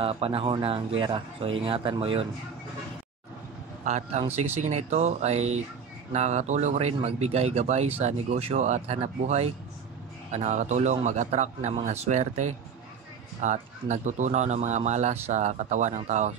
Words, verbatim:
uh, panahon ng giyera. So ingatan mo yun. At ang singsing na ito ay nakakatulong rin magbigay gabay sa negosyo at hanap buhay. Uh, nakakatulong mag-attract ng mga swerte at nagtutunaw ng mga malas sa katawan ng tao.